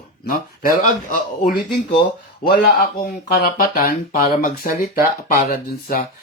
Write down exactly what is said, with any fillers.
no? Pero uh, ulitin ko, wala akong karapatan para magsalita para dun sa